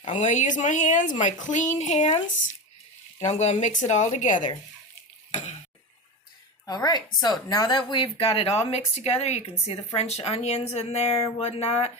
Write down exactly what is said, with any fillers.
I'm going to use my hands, my clean hands, and I'm going to mix it all together. All right, so now that we've got it all mixed together, you can see the French onions in there, whatnot.